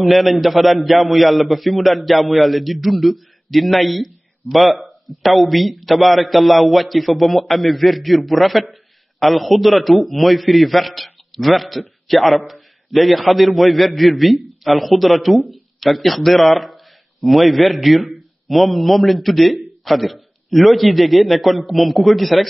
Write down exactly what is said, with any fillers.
nee nañ dafa daan jaamu yàlla ba fi mu daan jaamu yàlla di dund di nay ba taw bi tabaarakallahu wàcc fa ba mu amee verdure bu rafet alxudratu mooy firi verte verte ci arab léegi xadir mooy verdure bi alxudratu ak ixdiraar mooy verdure moom moom lañ tuddee xadir loo ciy déggee ne kon moom ku ko gis rek